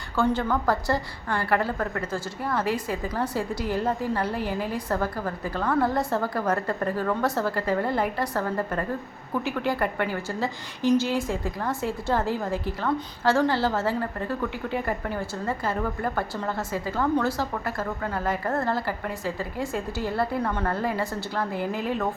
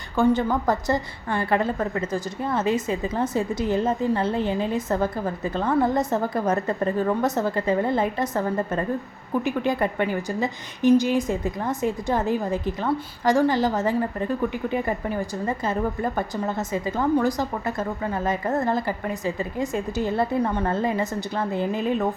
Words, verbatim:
கொஞ்சமாக பச்சை கடலைப்பருப்பு எடுத்து வச்சுருக்கேன், அதையும் சேர்த்துக்கலாம். சேர்த்துட்டு எல்லாத்தையும் நல்ல எண்ணெயிலே செவக்க வறுத்துக்கலாம். நல்லா செவக்க வறுத்த பிறகு, ரொம்ப செவக்க தேவையில்லை, லைட்டாக செவந்த பிறகு குட்டி குட்டியாக கட் பண்ணி வச்சுருந்த இஞ்சியையும் சேர்த்துக்கலாம். சேர்த்துட்டு அதையும் வதக்கிக்கலாம். அதுவும் நல்லா வதங்கின பிறகு குட்டி குட்டியாக கட் பண்ணி வச்சுருந்த கருவேப்பிலை, பச்சை மிளகாய் சேர்த்துக்கலாம். முழுசாக போட்டால் கருவேப்பிலை நல்லா இருக்காது, அதனால் கட் பண்ணி சேர்த்துருக்கேன். சேர்த்துட்டு எல்லாத்தையும் நம்ம நல்லா என்ன செஞ்சுக்கலாம், அந்த எண்ணெயிலே லோ